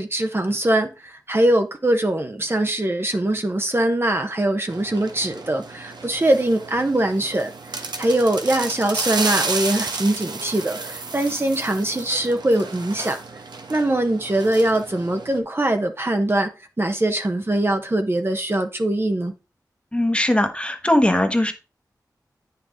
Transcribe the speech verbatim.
脂肪酸，还有各种像是什么什么酸钠，还有什么什么酯的，不确定安不安全。还有亚硝酸钠，我也挺警惕的，担心长期吃会有影响。那么你觉得要怎么更快的判断哪些成分要特别的需要注意呢？嗯，是的，重点啊就是